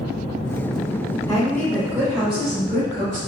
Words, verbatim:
Thank me that good houses and good cooks